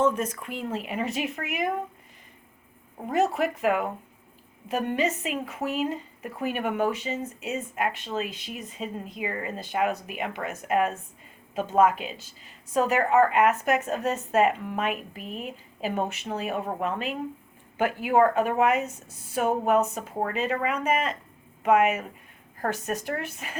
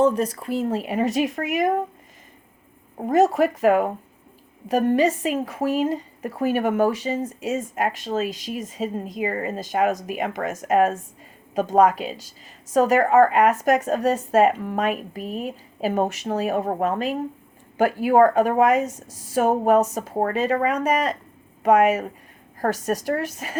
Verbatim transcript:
all of this queenly energy for you. Real quick though, the missing queen, the queen of emotions, is actually, she's hidden here in the shadows of the Empress as the blockage. So there are aspects of this that might be emotionally overwhelming, but you are otherwise so well supported around that by her sisters